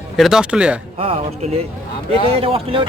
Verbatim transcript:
এটা তো অস্ট্রেলিয়া। হ্যাঁ অস্ট্রেলিয়া, এটা এটা অস্ট্রেলিয়া।